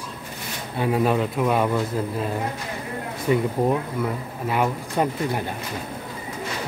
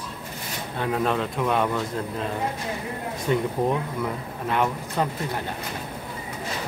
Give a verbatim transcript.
and another two hours in uh, Singapore, an hour, something like that.